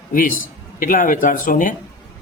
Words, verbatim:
વીસ કેટલા આવે? ચારસો ને